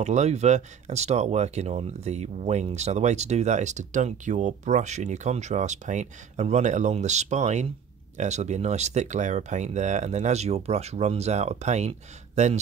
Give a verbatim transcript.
model over and start working on the wings. Now the way to do that is to dunk your brush in your contrast paint and run it along the spine, uh, so there'll be a nice thick layer of paint there, and then as your brush runs out of paint, then